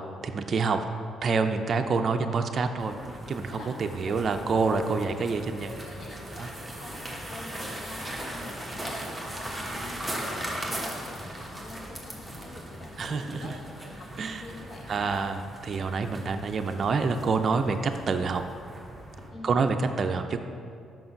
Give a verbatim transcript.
thì mình chỉ học theo những cái cô nói trên podcast thôi, chứ mình không có tìm hiểu là cô là cô dạy cái gì trên nhật. À, thì hồi nãy mình đã nãy giờ mình nói là cô nói về cách tự học, cô nói về cách tự học chứ